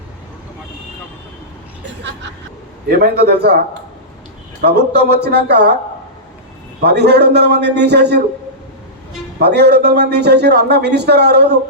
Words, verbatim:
ఏమైందో తెలుసా, ప్రభుత్వం వచ్చినాక పదిహేడు వందల మందిని తీసేసిరు పదిహేడు వందల మంది తీసేసిరు అన్న మినిస్టర్ ఆ రోజు